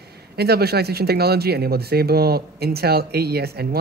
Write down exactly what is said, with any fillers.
Intel Virtualization Technology enabled disable Intel A E S N one